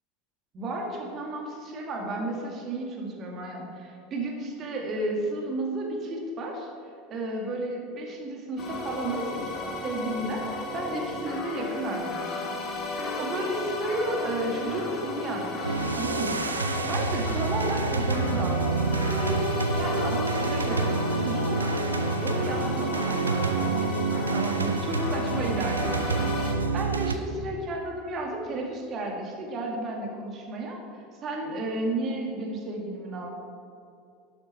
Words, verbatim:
Var, çok anlamsız şey var. Ben mesela şeyi hiç unutmuyorum Ayhan. Bir gün işte e, sınıfımızda bir çift var. E, böyle beşinci sınıfta falanız sevgililer. Ben de ikisinin de yakın arkadaşım. O böyle sırayı e, çocuğun ismini yazmış. Tamam mı? Ben de tamamen kafamı dağıttım. Yani adam sırayla çocuğun onu yazması aynı. Tamam mı? Çok saçma ilerliyor. Ben de şimdi sıraya kendi adımı yazdım. Teneffüs geldi işte. Geldi benimle konuşmaya. Sen e, niye benim sevgilimin aldın?